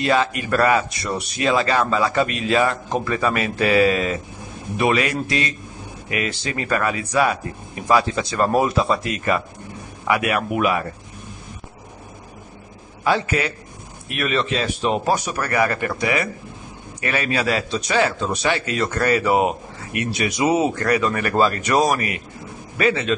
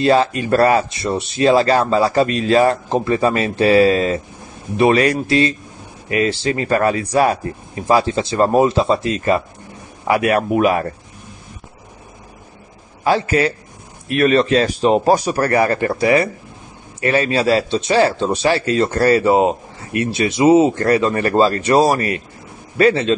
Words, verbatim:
sia il braccio, sia la gamba e la caviglia completamente dolenti e semi-paralizzati, infatti faceva molta fatica a deambulare. Al che io le ho chiesto: posso pregare per te? E lei mi ha detto: certo, lo sai che io credo in Gesù, credo nelle guarigioni. Bene, gli ho